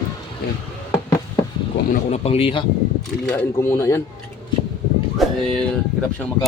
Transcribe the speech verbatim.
Ayan. Kuha muna ko na pang liha. Lihain ko muna yan. Dahil hirap siyang maka